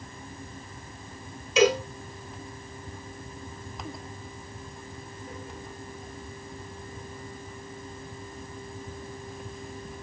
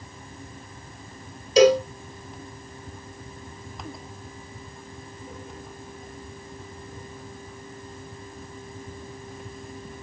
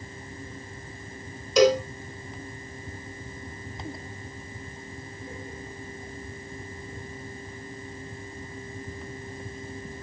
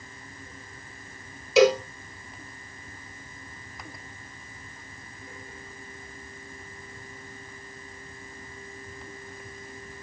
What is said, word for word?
(no speech)